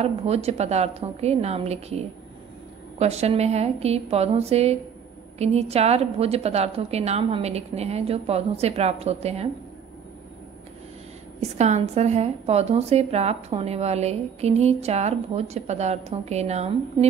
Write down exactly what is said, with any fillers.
भोज्य पदार्थों के नाम लिखिए। क्वेश्चन में है कि पौधों से किन्हीं चार भोज्य पदार्थों के नाम हमें लिखने हैं जो पौधों से प्राप्त होते हैं। इसका आंसर है पौधों से प्राप्त होने वाले किन्हीं चार भोज्य पदार्थों के नाम